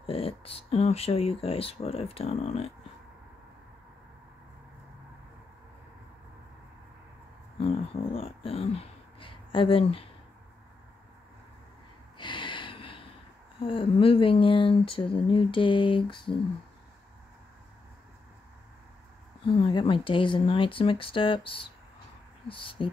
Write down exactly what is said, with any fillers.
bits, and I'll show you guys what I've done on it. Not a whole lot done. I've been uh, moving into the new digs, and oh, I got my days and nights mixed up. So sleep